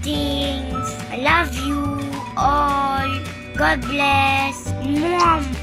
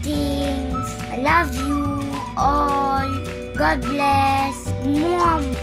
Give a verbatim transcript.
Things. I love you all. God bless. Mom.